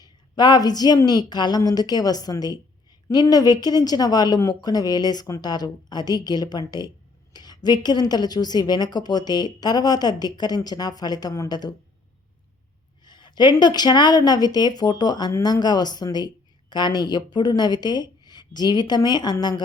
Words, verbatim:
ఆ విజయం నీ కాళ్ళ ముందుకే వస్తుంది. నిన్ను వెక్కిరించిన వాళ్ళు ముక్కున వేలేసుకుంటారు. అది గెలుపంటే. వెక్కిరింతలు చూసి వెనక్కపోతే తర్వాత ధిక్కరించిన ఫలితం ఉండదు. రెండు క్షణాలు నవ్వితే ఫోటో అందంగా వస్తుంది. కానీ ఎప్పుడు నవ్వితే జీవితమే అందంగా